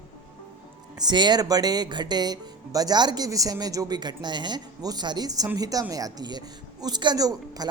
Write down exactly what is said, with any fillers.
Share बढ़े घटे, बाजार के विषय में जो भी घटनाएं हैं वो सारी संहिता में आती है। उसका जो फला